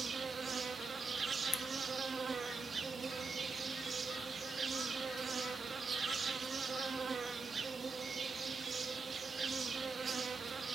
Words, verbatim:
(no speech)